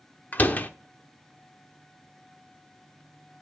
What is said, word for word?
(no speech)